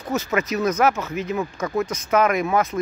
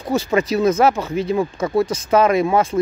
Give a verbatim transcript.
Вкус, противный запах, видимо, какой-то старый масло.